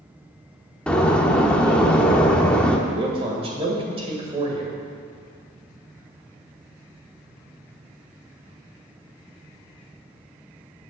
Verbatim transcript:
Book plunge, no one can take for you.